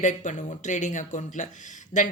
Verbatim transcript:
Detect பண்ணுவோம் trading அக்கௌண்ட்டில். தென்